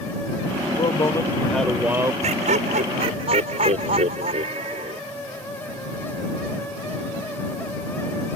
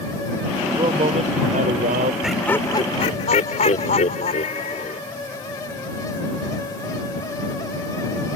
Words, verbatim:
For a moment, we had a wild...